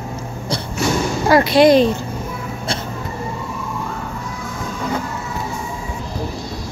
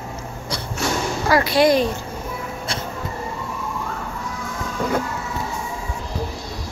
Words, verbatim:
Arcade.